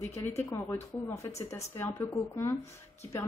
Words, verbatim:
Des qualités qu'on retrouve, en fait, cet aspect un peu cocon qui permet